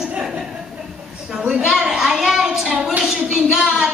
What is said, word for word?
So we got it. Aye, aye, we're worshiping God.